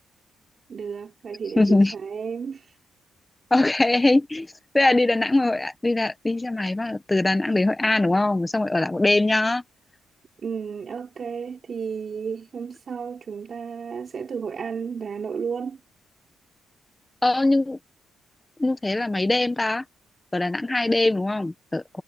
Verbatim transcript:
Được, vậy thì để mình xem. Ok. Thế là đi Đà Nẵng mà Hội An, đi là đi xe máy vào từ Đà Nẵng đến Hội An đúng không? Xong rồi ở lại một đêm nhá. Ừm, ok, thì hôm sau chúng ta sẽ từ Hội An về Hà Nội luôn. Ờ nhưng như thế là mấy đêm ta? Ở Đà Nẵng hai đêm đúng không? Ở